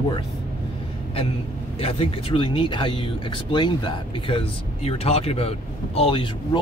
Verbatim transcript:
worth. And I think it's really neat how you explained that, because you were talking about all these roles